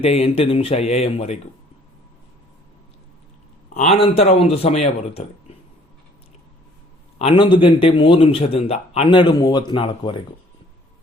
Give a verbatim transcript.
ಗಂಟೆ ಎಂಟು ನಿಮಿಷ ಎ ಎಂ ವರೆಗೂ. ಆನಂತರ ಒಂದು ಸಮಯ ಬರುತ್ತದೆ ಹನ್ನೊಂದು ಗಂಟೆ ಮೂರು ನಿಮಿಷದಿಂದ ಹನ್ನೆರಡು ಮೂವತ್ತ್ನಾಲ್ಕುವರೆಗೂ.